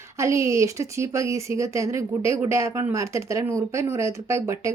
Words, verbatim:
ಅಲ್ಲಿ ಎಷ್ಟು ಚೀಪಾಗಿ ಸಿಗುತ್ತೆ ಅಂದರೆ ಗುಡ್ಡೆ ಗುಡ್ಡೆ ಹಾಕೊಂಡು ಮಾರ್ತಿರ್ತಾರೆ. ನೂರು ರೂಪಾಯಿ ನೂರೈವತ್ತು ರೂಪಾಯಿ ಬಟ್ಟೆ